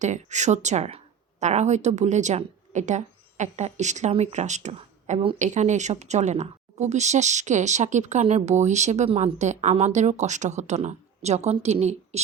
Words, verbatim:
করতে সোচ্চার তারা হয়তো ভুলে যান এটা একটা ইসলামিক রাষ্ট্র এবং এখানে এসব চলে না। অপু বিশ্বাসকে শাকিব খানের বউ হিসেবে মানতে আমাদেরও কষ্ট হতো না যখন তিনি